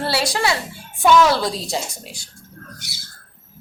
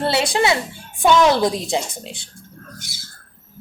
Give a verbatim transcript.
explanation and solve with each explanation.